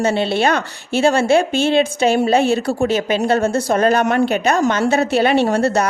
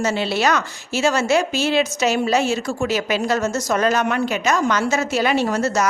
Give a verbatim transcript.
இல்லையா, இதை வந்து பீரியட்ஸ் டைமில் இருக்கக்கூடிய பெண்கள் வந்து சொல்லலாமான்னு கேட்டால் மந்திரத்தையெல்லாம் நீங்கள் வந்து